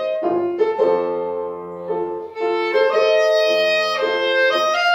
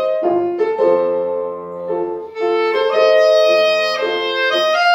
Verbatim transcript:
(no speech)